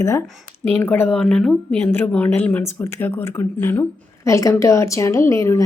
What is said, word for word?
కదా నేను కూడా బాగున్నాను. మీ అందరూ బాగుండాలని మనస్ఫూర్తిగా కోరుకుంటున్నాను. Welcome to our channel. నేను